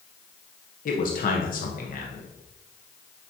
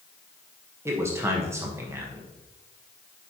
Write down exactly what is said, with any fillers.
It was time that something happened.